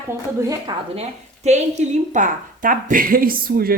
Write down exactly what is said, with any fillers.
conta do recado, né? Tem que limpar, tá bem suja.